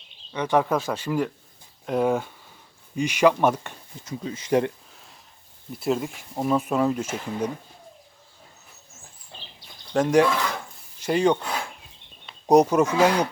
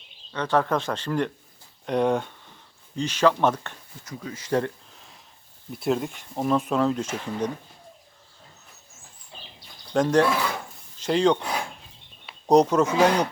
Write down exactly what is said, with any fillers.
Evet arkadaşlar, şimdi e, bir iş yapmadık. Çünkü işleri bitirdik. Ondan sonra video çekeyim dedim. Bende şey yok. GoPro falan yok.